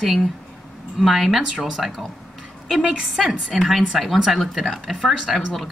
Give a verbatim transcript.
my menstrual cycle. It makes sense in hindsight once I looked it up. At first I was a little